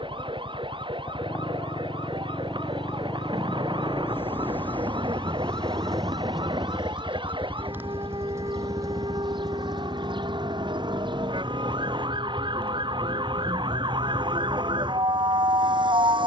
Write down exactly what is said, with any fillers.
(no speech)